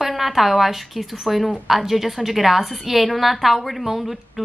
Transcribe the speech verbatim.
Foi no Natal, eu acho que isso foi no a dia de Ação de Graças. E aí no Natal o irmão do, do